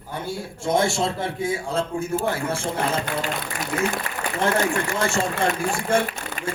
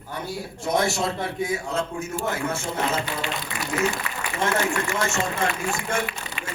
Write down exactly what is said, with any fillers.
আমি জয় সরকারকে আলাপ করিয়ে দেবো, আমার সঙ্গে আলাপ করার নেই। জয় সরকার মিউজিক্যাল